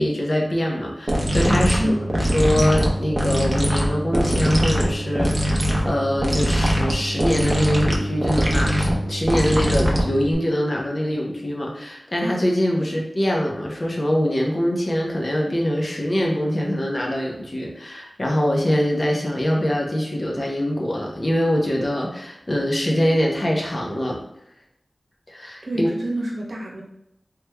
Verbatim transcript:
一直在变嘛。最开始说那个五年的工签，或者是呃就是十年的那个永居就能拿，十年的那个留英就能拿到那个永居嘛。但是他最近不是变了嘛，说什么五年工签可能要变成十年工签才能拿到永居。然后我现在就在想，要不要继续留在英国了？因为我觉得，嗯，时间有点太长了。对，这真的是个大问题。